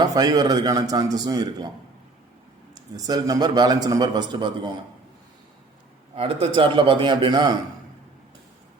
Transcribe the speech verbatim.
Five வர்றதுக்கான சான்சஸும் இருக்கலாம். Result number, balance number first பார்த்துக்கோங்க. அடுத்த சார்ட்டில் பார்த்தீங்க அப்படின்னா